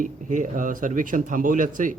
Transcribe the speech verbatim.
हे सर्वेक्षण थांबवल्याचे